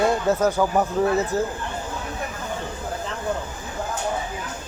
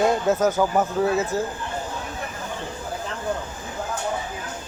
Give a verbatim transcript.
বেচার সব মাছ রয়ে গেছে।